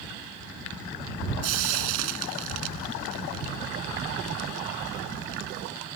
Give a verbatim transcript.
(no speech)